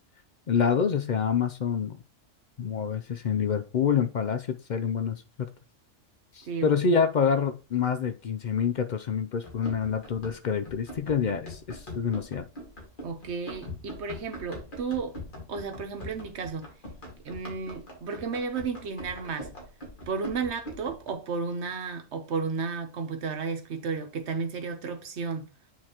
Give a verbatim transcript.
lados, ya sea Amazon o como a veces en Liverpool, en Palacio, te salen buenas ofertas. Sí, Pero sí, ya pagar más de quince mil, catorce mil pesos por una laptop de esas características ya es, es demasiado. ok. Y por ejemplo, tú, o sea, por ejemplo en mi caso, mm, ¿por qué me debo de inclinar más? ¿Por una laptop o por una, o por una computadora de escritorio? Que también sería otra opción.